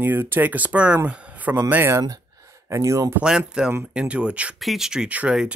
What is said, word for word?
You take a sperm from a man and you implant them into a Peachtree tray